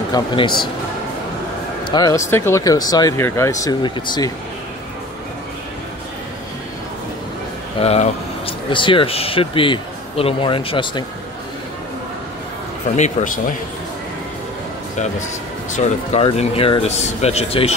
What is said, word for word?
companies. All right, let's take a look outside here, guys, see what we could see. Uh, this here should be a little more interesting for me personally. To have a sort of garden here, this vegetation.